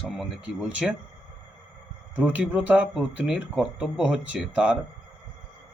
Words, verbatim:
সম্বন্ধে কি বলছে? পতিব্রতা পত্নীর কর্তব্য হচ্ছে তার